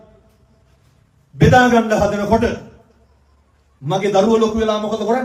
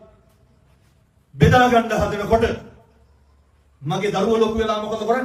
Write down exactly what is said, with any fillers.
බෙදා ගන්න හදනකොට මගේ දරුවෝ ලොකු වෙලා මොකද කරන්නේ?